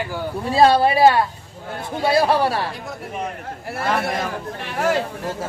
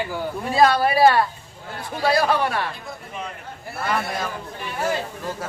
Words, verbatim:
তুমি নিয়ে আবার এটা সুদাইও খাবো না